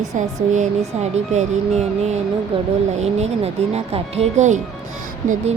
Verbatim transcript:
સાસુએ એની સાડી પહેરીને અને એનો ઘડો લઈને નદીના કાંઠે ગઈ. નદી